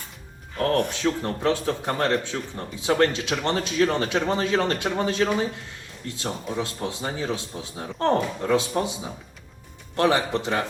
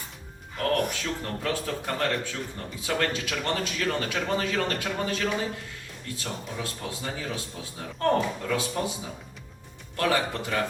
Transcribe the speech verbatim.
O, psiuknął, prosto w kamerę psiuknął. I co będzie? Czerwony czy zielony? Czerwony, zielony, czerwony, zielony. I co? Rozpozna, nie rozpozna. O, rozpoznał. Polak potrafi.